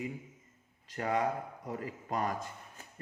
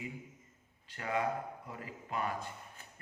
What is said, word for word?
तीन चार और एक पाँच।